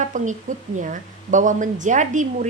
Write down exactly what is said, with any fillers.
pengikutnya bahwa menjadi murid